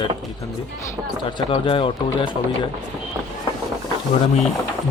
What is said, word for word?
আর কি এখান দিয়ে চার চাকাও যায়, অটোও যায়, সবই যায়। এবার আমি